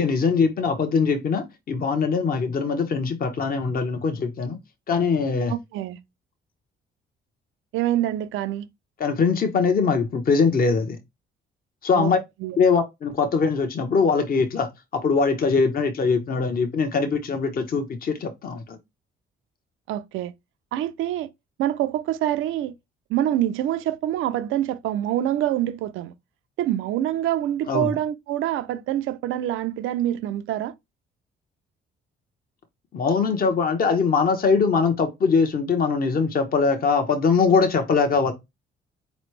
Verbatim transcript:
నిజం జెప్పినా, అబద్ధం జెప్పినా ఈ బాండ్ అనేది మాకిద్దరి మధ్య ఫ్రెండ్‌షిప్ అట్లానే ఉండాలనుకోని చెప్పాను. కానీ ఓకే. ఏమైందండి కానీ? కానీ ఫ్రెండ్‌షిప్ అనేది మాకిప్పుడు ప్రెజెంట్ లేదది. సో, అమ్మాయి ఓకే. వేరే వాళ్ళు కొత్త ఫ్రెండ్స్ వచ్చినప్పుడు వాళ్ళకి ఇట్లా అప్పుడు వాడు ఇట్లా చెప్పినాడు, ఇట్లా చెప్పినాడు అని చెప్పి నేను కనిపించినప్పుడు ఇట్లా చూపించి చెప్తా ఉంటాను. ఓకే. అయితే మనకు ఒక్కొక్కసారి మనం నిజము చెప్పము, అబద్ధం చెప్పము. మౌనంగా ఉండిపోతాము. అంటే మౌనంగా అవును. ఉండిపోవడం కూడా అబద్ధం చెప్పడం లాంటిదే అని మీరు నమ్ముతారా? మౌనం చెప్ప అంటే అది మన సైడ్ మనం తప్పు చేసుంటే మనం నిజం చెప్పలేక, అబద్ధము కూడా చెప్పలేక